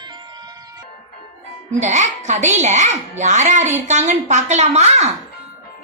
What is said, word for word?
இந்த கதையில யார் யார் இருக்காங்கன்னு பார்க்கலாமா?